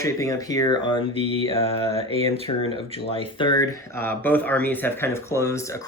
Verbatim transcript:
Shaping up here on the uh, A M turn of July third. Uh, both armies have kind of closed across